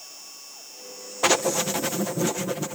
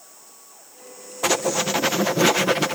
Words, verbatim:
(no speech)